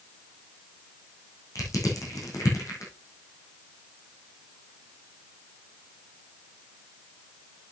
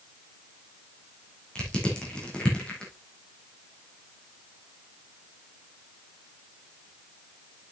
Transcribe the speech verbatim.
(no speech)